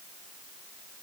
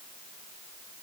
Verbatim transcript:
(no speech)